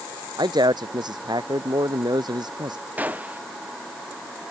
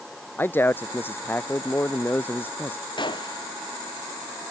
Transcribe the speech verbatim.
I doubt if Missus Packard more than knows of his presence.